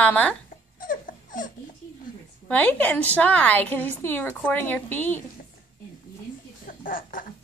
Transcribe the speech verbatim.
Mama? Why are you getting shy? Because you see me recording your feet?